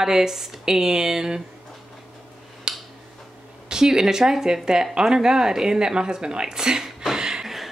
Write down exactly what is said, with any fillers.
modest and cute and attractive that honor God and that my husband likes.